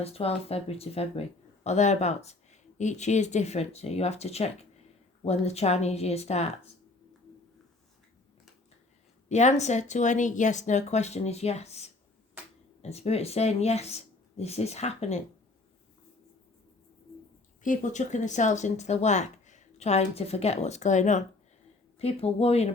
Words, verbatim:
It's twelfth February to February, or thereabouts. Each year is different, so you have to check when the Chinese year starts. The answer to any yes-no question is yes. And Spirit is saying, yes, this is happening. People chucking themselves into the work, trying to forget what's going on. People worrying